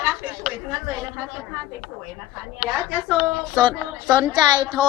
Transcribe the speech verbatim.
ภาพสวยๆทั้งนั้นเลยนะคะเป็นภาพสวยๆนะคะเนี่ยเดี๋ยวจะส่งสนสนใจโทร